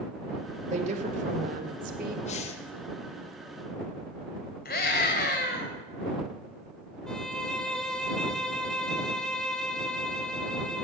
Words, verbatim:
They differed from her in speech.